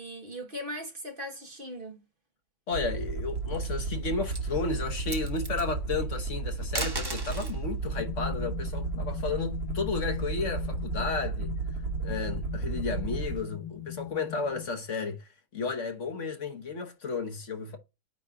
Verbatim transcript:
E, e o que mais que você tá assistindo? Olha, eu, nossa, eu assisti Game of Thrones, eu achei, eu não esperava tanto assim dessa série, porque tava muito hypado, né? O pessoal tava falando, todo lugar que eu ia, faculdade, é, rede de amigos, o, o pessoal comentava dessa série. E olha, é bom mesmo, hein? Game of Thrones, já ouviu falar?